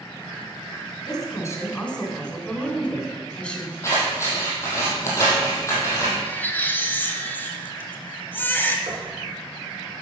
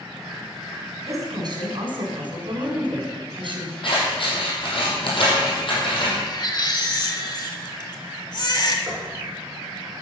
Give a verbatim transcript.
This question also puzzled the learned, as she